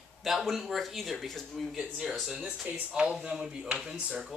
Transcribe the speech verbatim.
That wouldn't work either because we would get zero. So in this case, all of them would be open circle.